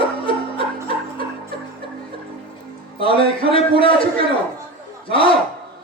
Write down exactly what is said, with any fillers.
তাহলে এখানে পড়ে আছো কেন? যাও